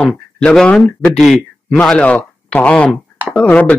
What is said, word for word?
لبن بدي معلقة طعام رب